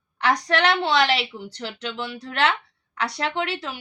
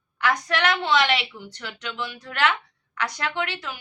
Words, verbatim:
আসসালামু আলাইকুম ছোট্ট বন্ধুরা, আশা করি তোমরা